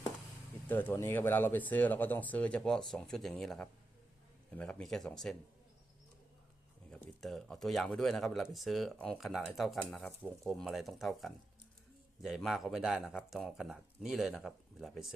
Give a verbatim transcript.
มิเตอร์ตัวนี้ก็เวลาเราไปซื้อเราก็ต้องซื้อเฉพาะสองชุดอย่างนี้แหละครับเห็นไหมครับมีแค่สองเส้นนี่ครับมิเตอร์เอาตัวอย่างไปด้วยนะครับเวลาไปซื้อเอาขนาดให้เท่ากันนะครับวงกลมอะไรต้องเท่ากันใหญ่มากเขาไม่ได้นะครับต้องเอาขนาดนี้เลยนะครับเวลาไปซื้อ